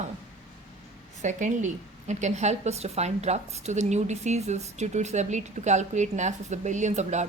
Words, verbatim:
Secondly, it can help us to find drugs to the new diseases due to its ability to calculate and access the billions of data